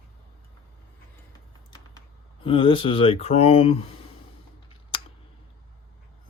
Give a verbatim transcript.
Uh, this is a chrome